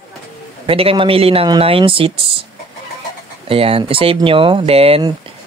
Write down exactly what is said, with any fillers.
Pwede kang mamili ng nine seats. Ayan, i-save nyo. Then,